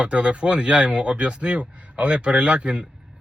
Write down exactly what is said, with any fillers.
телефон, я йому об'яснив, але переляк він